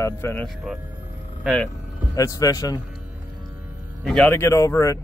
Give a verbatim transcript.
Bad finish, but hey, it's fishing. You got to get over it.